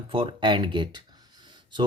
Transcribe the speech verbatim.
for AND gate. So